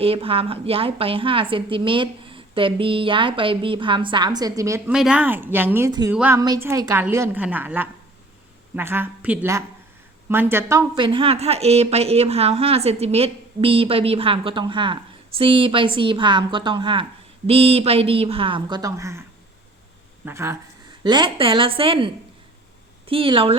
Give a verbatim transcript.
A พามย้ายไปห้าเซนติเมตรแต่ B ย้ายไป B พามสามเซนติเมตรไม่ได้อย่างนี้ถือว่าไม่ใช่การเลื่อนขนานละนะคะผิดละมันจะต้องเป็นห้าถ้า A ไป A พามห้าเซนติเมตร B ไป B พามก็ต้องห้า C ไป C พามก็ต้องห้า D ไป D พามก็ต้องห้านะคะและแต่ละเส้นที่เรา